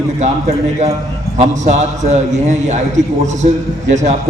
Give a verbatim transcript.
में काम करने का। हम साथ ये हैं, ये आईटी कोर्सेज जैसे आपको